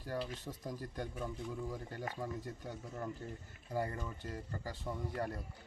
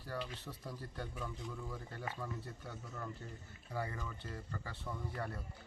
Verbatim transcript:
त्या विश्वस्तांची त्याचबरोबर आमचे गुरुवर कैलास मामीचे त्याचबरोबर आमचे रायगडावरचे प्रकाश स्वामी जे आले होते